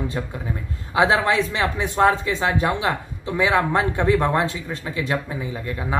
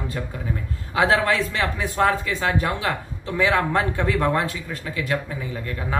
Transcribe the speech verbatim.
जप करने में। अदरवाइज मैं अपने स्वार्थ के साथ जाऊंगा तो मेरा मन कभी भगवान श्री कृष्ण के जप में नहीं लगेगा।